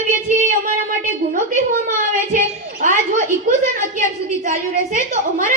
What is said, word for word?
અમારા માટે ગુનો કહેવામાં આવે છે. આ જો ઇક્વેશન અત્યાર સુધી ચાલ્યું રહેશે તો અમારા